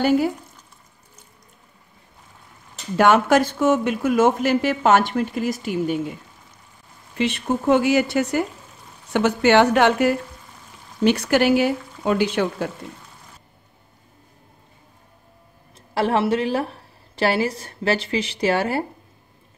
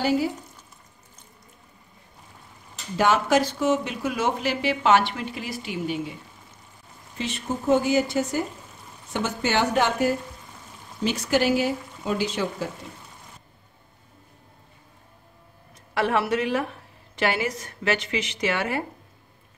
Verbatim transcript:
लेंगे। ढाँप कर इसको बिल्कुल लो फ्लेम पे पाँच मिनट के लिए स्टीम देंगे। फ़िश कुक हो गई अच्छे से। सब्ज़ प्याज डाल के मिक्स करेंगे और डिश आउट करते हैं। अल्हम्दुलिल्लाह चाइनीज़ वेज फ़िश तैयार है।